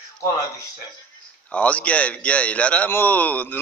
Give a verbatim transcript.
Kola düştü. Az gel gel ilerem o.